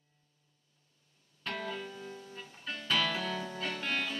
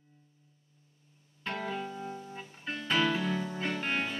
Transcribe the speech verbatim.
(no speech)